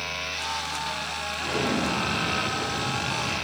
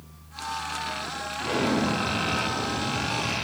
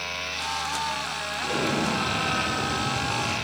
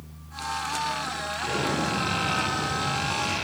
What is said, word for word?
(no speech)